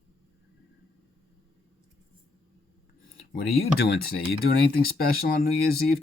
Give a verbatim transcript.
What are you doing today? You doing anything special on New Year's Eve?